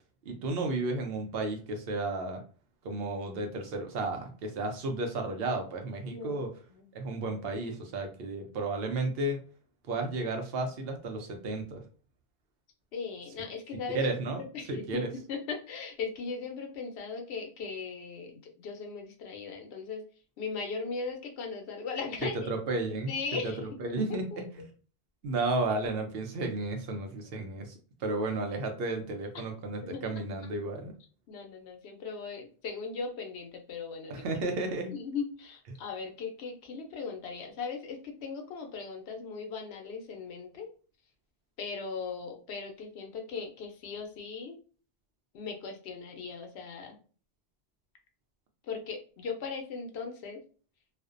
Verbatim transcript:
Y tú no vives en un país que sea como de tercero, o sea, que sea subdesarrollado. Pues México es un buen país, o sea, que probablemente puedas llegar fácil hasta los setenta. Sí, no, Si, es que, si ¿sabes? quieres, ¿no? Si quieres. Es que yo siempre he pensado que, que yo, yo soy muy distraída, entonces mi mayor miedo es que cuando salgo a la Que te calle, atropellen, que te sí. atropellen. No, vale, no pienses en eso, no pienses en eso. Pero bueno, aléjate del teléfono cuando estés caminando igual. No, no, no, siempre voy, según yo, pendiente, pero bueno, ni modo. A ver, ¿qué, qué, qué le preguntaría? ¿Sabes? Es que tengo como preguntas muy banales en mente, pero, pero que siento que, que sí o sí me cuestionaría, o sea, porque yo para ese entonces